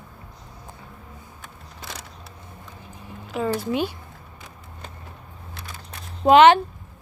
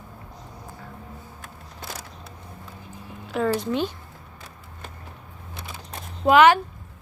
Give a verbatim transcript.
There's me. One.